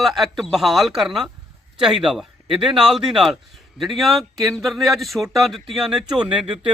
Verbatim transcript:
Act ਬਹਾਲ ਕਰਨਾ ਚਾਹੀਦਾ ਵਾ। ਇਹਦੇ ਨਾਲ ਦੀ ਨਾਲ ਜਿਹੜੀਆਂ ਕੇਂਦਰ ਨੇ ਅੱਜ ਛੋਟਾਂ ਦਿੱਤੀਆਂ ਨੇ ਝੋਨੇ ਦੇ ਉੱਤੇ